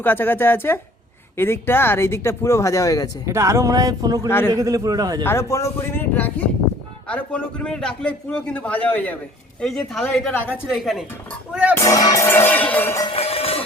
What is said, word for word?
কাছাকাছি আছে, এদিকটা আর এই দিকটা পুরো ভাজা হয়ে গেছে। এটা আরো মনে হয় পনেরো কুড়ি মিনিট রেখে দিলে পুরোটা ভাজা, আরো পনেরো কুড়ি মিনিট রাখি, আরো পনেরো কুড়ি মিনিট রাখলে পুরো কিন্তু ভাজা হয়ে যাবে। এই যে থালা এটা রাখা ছিল এখানে,